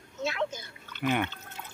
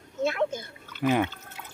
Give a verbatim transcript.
Nhái kìa. À.